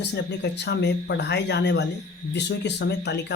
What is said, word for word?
इसने अपनी कक्षा में पढ़ाए जाने वाले विषयों की समय तालिका